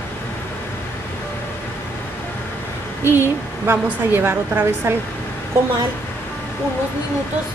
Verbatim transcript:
Y vamos a llevar otra vez al comal unos minutos